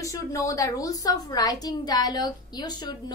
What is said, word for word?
You should know the rules of writing dialogue. You should know